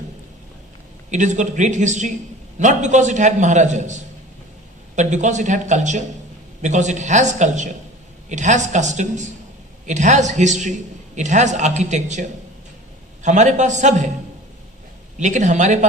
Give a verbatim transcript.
It has got great history, not because it had Maharajas, but because it had culture, because it has culture, it has customs, it has history, it has architecture. हमारे पास सब है, लेकिन हमारे पास